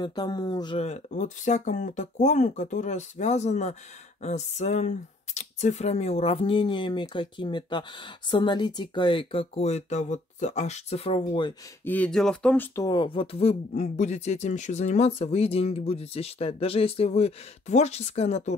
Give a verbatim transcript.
тому же. Вот всякому такому, которое связано с цифрами, уравнениями какими-то, с аналитикой какой-то, вот аж цифровой. И дело в том, что вот вы будете этим еще заниматься, вы и деньги будете считать. Даже если вы творческая натура,